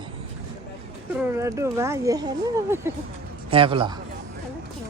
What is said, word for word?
Ronaldo बा ये है ना है भला